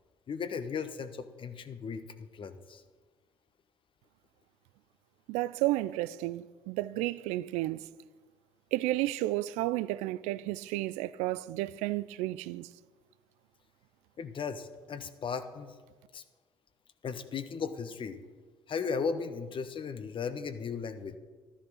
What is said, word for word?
You get a real sense of ancient Greek influence. That's so interesting. The Greek influence. It really shows how interconnected history is across different regions. It does. And Spartan. And speaking of history, have you ever been interested in learning a new language?